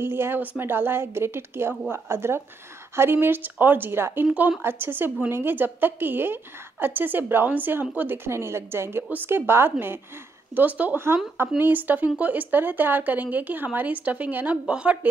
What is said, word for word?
लिया है, उसमें डाला है ग्रेटेड किया हुआ अदरक, हरी मिर्च और जीरा। इनको हम अच्छे से भूनेंगे जब तक कि ये अच्छे से ब्राउन से हमको दिखने नहीं लग जाएंगे। उसके बाद में दोस्तों हम अपनी स्टफिंग को इस तरह तैयार करेंगे कि हमारी स्टफिंग है ना बहुत